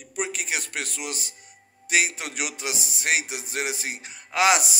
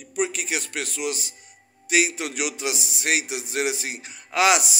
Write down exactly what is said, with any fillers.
E por que que as pessoas tentam de outras seitas dizer assim, ah,